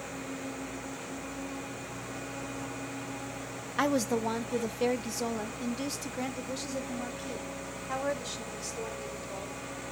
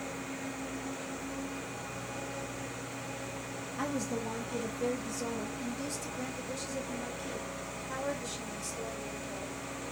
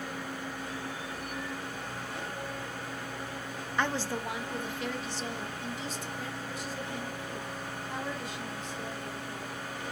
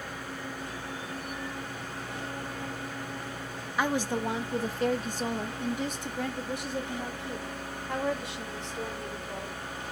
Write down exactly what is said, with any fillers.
I was the one who the fair Gizola induced to grant the wishes of the Marquis. However, the shadow story